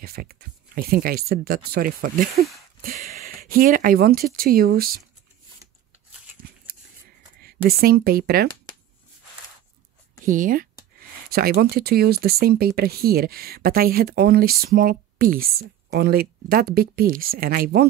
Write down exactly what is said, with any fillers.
effect. I think I said that, sorry for that. Here I wanted to use the same paper here. So I wanted to use the same paper here, but I had only small piece, only that big piece, and I wanted